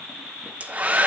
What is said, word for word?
(no speech)